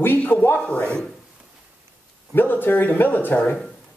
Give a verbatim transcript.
We cooperate, military to military,